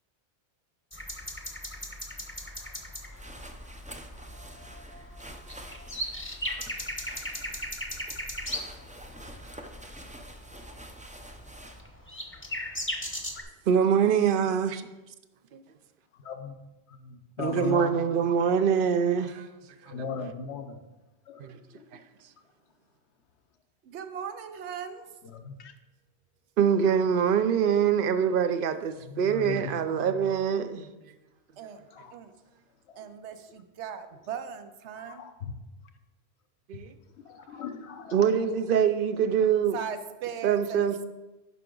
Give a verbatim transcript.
Good morning, y'all. Good morning, good morning. Good morning, Hans. Good morning. Everybody got the spirit. I love it. And, mm, unless you got buns, huh? What did he say you could do? Size some, some